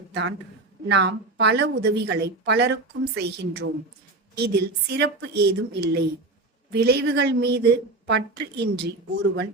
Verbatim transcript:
தான் நாம் பல உதவிகளை பலருக்கும் செய்கின்றோம். இதில் சிறப்பு ஏதும் இல்லை. விளைவுகள் மீது பற்று இன்றி ஒருவன்